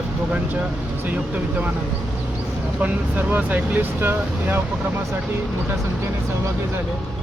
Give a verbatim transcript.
दोघांच्या संयुक्त विद्यमानाने आपण सर्व सायकलिस्ट या उपक्रमासाठी मोठ्या संख्येने सहभागी झाले.